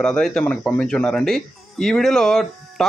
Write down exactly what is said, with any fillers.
Brother అయితే మనకు పంపించున్నారండి. ఈ వీడియోలో